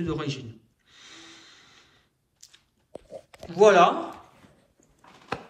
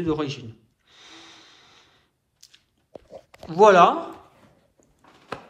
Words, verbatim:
d'origine. Voilà.